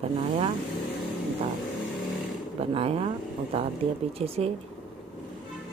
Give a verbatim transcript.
बनाया, उतार बनाया उतार दिया पीछे से।